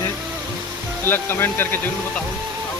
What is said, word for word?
मतलब कमेंट करके ज़रूर बताओ।